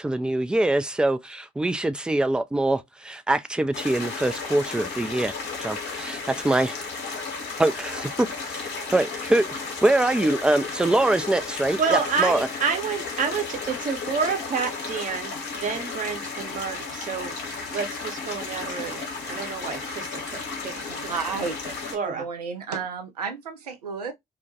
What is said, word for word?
to the new year, so we should see a lot more activity in the first quarter of the year. So that's my hope. Right, who, where are you? Um, so Laura's next, right? Well, yeah, I, Laura. I went, I went to, it's a Laura, Pat, Jan, then Brent, and Mark, so let's just go in that order. I don't know why. Hi, Laura. Good morning. Um, I'm from Saint Louis.